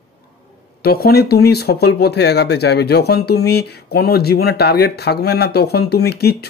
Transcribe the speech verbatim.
তখনই তুমি সফল পথে এগাতে চাইবে। যখন তুমি কোনো জীবনে টার্গেট থাকবে না, তখন তুমি কিচ্ছু